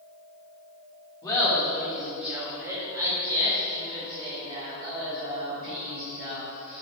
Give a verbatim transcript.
Well, ladies and gentlemen, I guess you could say that was a piece of